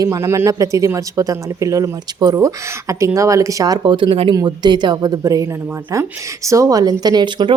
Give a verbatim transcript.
మనమన్నా ప్రతిదీ మర్చిపోతాం కానీ పిల్లలు మర్చిపోరు. అటు ఇంకా వాళ్ళకి షార్ప్ అవుతుంది కానీ ముద్దు అయితే అవ్వదు బ్రెయిన్ అనమాట. సో వాళ్ళు ఎంత నేర్చుకుంటారో